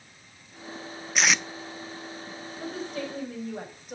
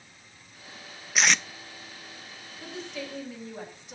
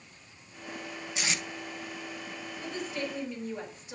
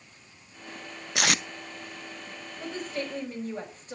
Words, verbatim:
With the stately minuet still